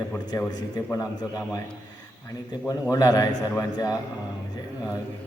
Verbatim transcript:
पुढच्या वर्षी ते पण आमचं काम आहे आणि ते पण होणार आहे सर्वांच्या म्हणजे